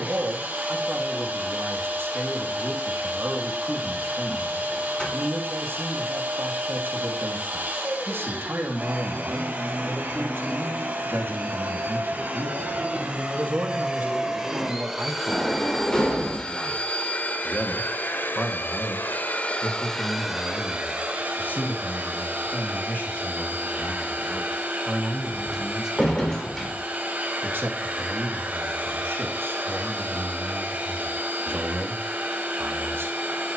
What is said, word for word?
Oh, I thought it was wise to stay with a group that could already prove my strengths, and in which I seemed to have prospects of advancement. This entire modern life with a big team, judging from my ancient teachers, was organized around what I called family life. Together, far away, with different anxieties of supervising unambitiously large amounts of work, or an agonizing instinct for training. Except that the leader of our ship squandered the money of the company. As always, I was